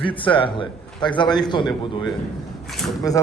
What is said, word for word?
Дві цегли. Так зараз ніхто не будує. От ми